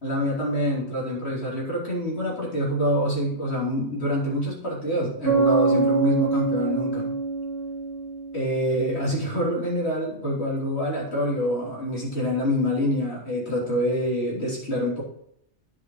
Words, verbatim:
La mía también, trato de improvisar. Yo creo que en ninguna partida he jugado así, o sea, m- durante muchas partidas he jugado siempre un mismo campeón, nunca. Eh, así que por lo general juego algo aleatorio, ni siquiera en la misma línea. Eh, trato de, de ciclar un poco.